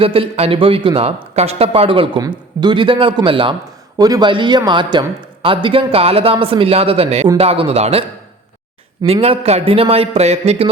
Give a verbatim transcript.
ജീവിതത്തിൽ അനുഭവിക്കുന്ന കഷ്ടപ്പാടുകൾക്കും ദുരിതങ്ങൾക്കുമെല്ലാം ഒരു വലിയ മാറ്റം അധികം കാലതാമസമില്ലാതെ തന്നെ ഉണ്ടാകുന്നതാണ്. നിങ്ങൾ കഠിനമായി പ്രയത്നിക്കുന്ന